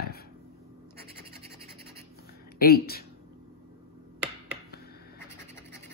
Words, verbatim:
eight,